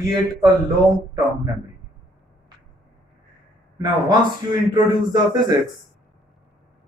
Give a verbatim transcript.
create a long-term memory. Now, once you introduce the physics,